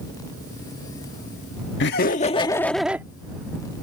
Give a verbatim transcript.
(no speech)